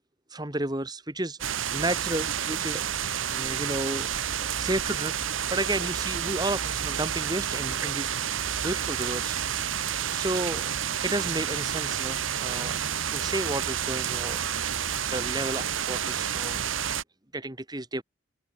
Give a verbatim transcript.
from the rivers, which is natural, which is uh, you know safe to drink. But again, you see, we all of us, you know, dumping waste in, in these beautiful rivers. So it doesn't make any sense, you know, uh, to say water is going, you know, the level of water is, you know, getting decreased day.